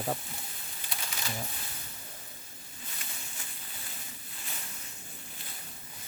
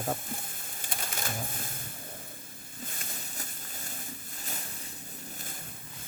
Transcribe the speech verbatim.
ครับนี่ครับ